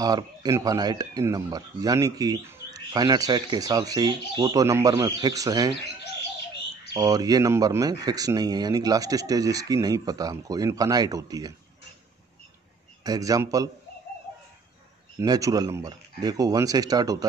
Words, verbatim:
Are infinite in number, यानी कि finite set के हिसाब से ही वो तो नंबर में फिक्स हैं और ये नंबर में फिक्स नहीं है, यानी कि लास्ट स्टेज इसकी नहीं पता हमको, इनफाइनाइट होती है। एग्जाम्पल नेचुरल नंबर देखो वन से स्टार्ट होता है